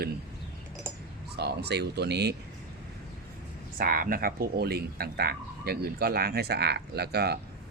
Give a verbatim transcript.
สองซิลตัวนี้สามนะครับพวกโอลิงต่างๆอย่างอื่นก็ล้างให้สะอาดแล้วก็